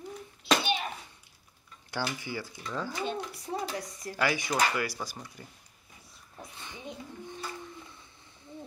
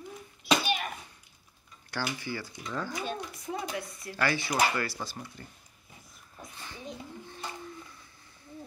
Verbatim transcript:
Конфетки, да? А, сладости. А еще что есть, посмотри.